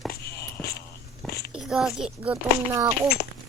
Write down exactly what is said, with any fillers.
Igagi, gutom na ako.